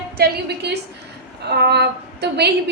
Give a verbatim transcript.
tell you because uh, the way he